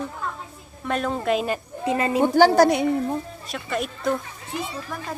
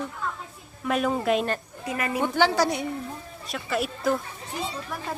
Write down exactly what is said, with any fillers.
malunggay na tinanim ko. Putlan taniin mo. Tsaka ito. Sis, putlan taniin.